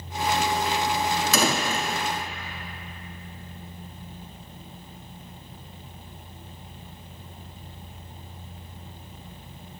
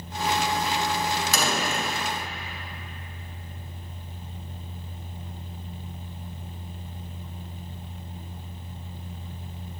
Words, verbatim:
(no speech)